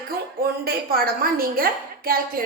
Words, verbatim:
one day பாடமாக நீங்கள் calculate